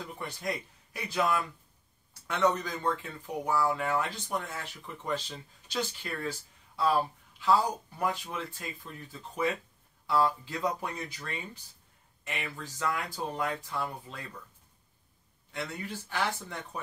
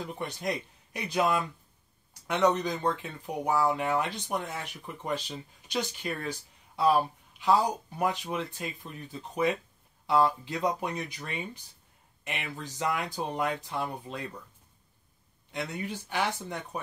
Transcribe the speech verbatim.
A question. Hey, hey, John. I know we've been working for a while now. I just want to ask you a quick question. Just curious. Um, how much would it take for you to quit, uh, give up on your dreams, and resign to a lifetime of labor? And then you just ask them that question.